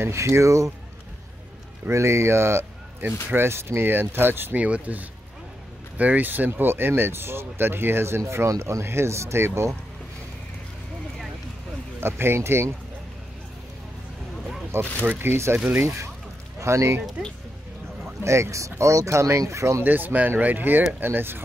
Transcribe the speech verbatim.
And Hugh really uh, impressed me and touched me with this very simple image that he has in front on his table. A painting of turkeys, I believe, honey, eggs, all coming from this man right here, and his